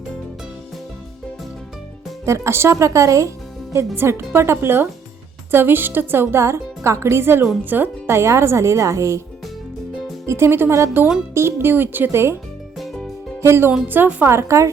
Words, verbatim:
तर अशा प्रकारे हे झटपट आपलं चविष्ट चवदार काकडीचं लोणचं तयार झालेलं आहे। इथे मी तुम्हाला दोन टीप देऊ इच्छिते। हे लोणचं फार काळ